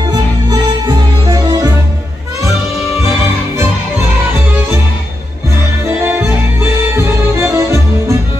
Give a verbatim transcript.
(no speech)